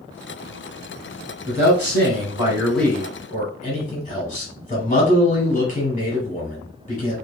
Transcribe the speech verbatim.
Without saying by your leave or anything else, the motherly-looking native woman began